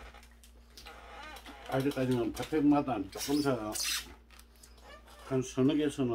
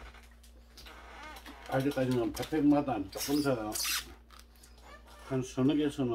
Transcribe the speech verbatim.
알겠다지만 백팩마다 조금 더 한 서너 개, 서너